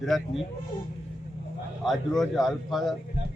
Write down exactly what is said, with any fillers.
ગુજરાતની આજરોજ આલ્ફા